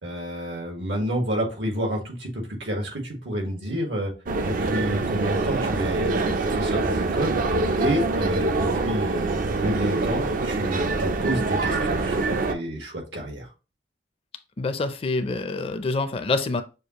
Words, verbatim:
Heu, maintenant, voilà, pour y voir un tout petit peu plus clair, est-ce que tu pourrais me dire, heu, depuis combien de temps tu es tu es professeur à l'école et heu, depuis, heu, combien de temps tu te poses des questions sur tes choix de carrière? Bah, ça fait, beh, deux ans, enfin là, c'est ma